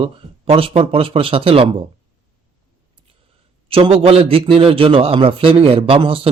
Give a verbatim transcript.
পরস্পর পরস্পরের সাথে লম্ব। চৌম্বক বলের দিক নির্ণয়ের জন্য আমরা ফ্লেমিং এর বাম হস্ত